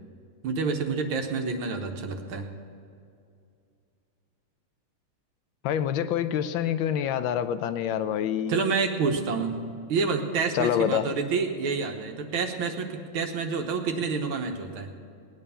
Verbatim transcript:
मुझे वैसे मुझे टेस्ट मैच देखना ज़्यादा अच्छा लगता है। भाई मुझे कोई क्वेश्चन ही क्यों नहीं याद आ रहा, पता नहीं यार भाई। चलो मैं एक पूछता हूँ। ये बस टेस्ट मैच चलो की बात बताओ। हो रही थी, यही याद है। तो टेस्ट मैच में टेस्ट मैच जो होता है वो कितने दिनों का मैच होता है?